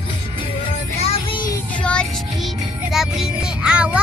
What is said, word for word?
Sabi George ki sabi ni Awa.